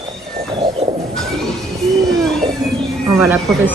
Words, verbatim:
On va la progresser.